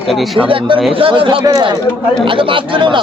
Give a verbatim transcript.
সামনে ভাইয়ের